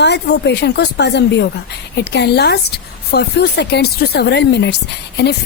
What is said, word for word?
बाद वो पेशेंट को स्पाज्म भी होगा. It can last for few seconds to several minutes. यानी